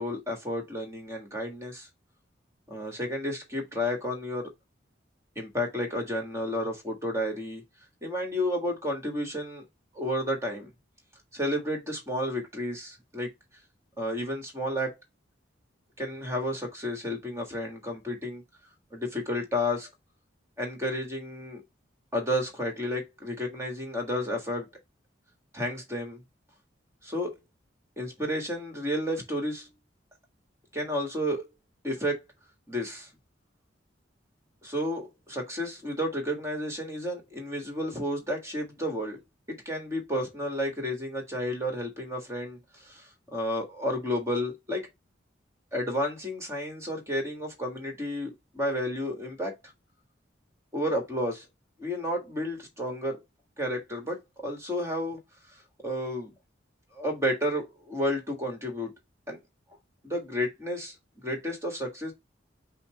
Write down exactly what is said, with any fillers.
effort, learning, and kindness. Uh, second is keep track on your impact, like a journal or a photo diary. Remind you about contribution over the time. Celebrate the small victories, like uh, even small act can have a success, helping a friend, completing a difficult task, encouraging others quietly, like recognizing others' effort, thanks them. So, inspiration, real life stories can also affect this. So, success without recognition is an invisible force that shapes the world. It can be personal, like raising a child or helping a friend, uh, or global, like advancing science or caring of community by value impact over applause. We are not build stronger character, but also have uh, a better world to contribute. And the greatness, greatest of success